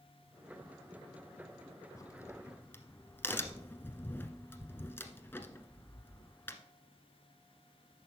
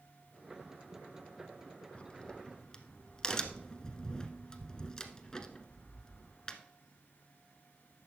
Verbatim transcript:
(no speech)